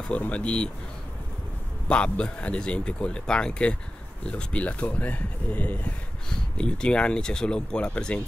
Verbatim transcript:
forma di pub, ad esempio con le panche, lo spillatore, e negli ultimi anni c'è solo un po' la presenza